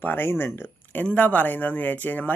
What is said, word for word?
പറയുന്നുണ്ട്. എന്താ പറയുന്നതെന്ന് വിചാരിച്ചു കഴിഞ്ഞാൽ